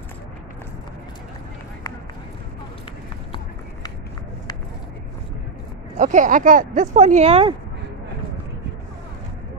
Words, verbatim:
Okay, I got this one here.